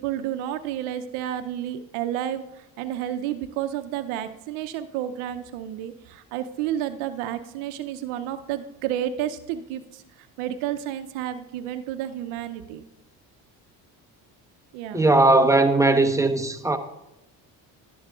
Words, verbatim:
People do not realize they are li- alive and healthy because of the vaccination programs only. I feel that the vaccination is one of the greatest gifts medical science have given to the humanity. Yeah. Yeah, when medicines are